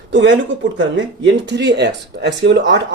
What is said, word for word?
तो वैल्यू को पुट करेंगे यानी थ्री एक्स, तो एक्स की वैल्यू आठ